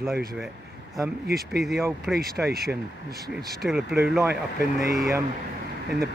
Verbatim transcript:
Loads of it. Um, used to be the old police station. It's, it's still a blue light up in the um, in the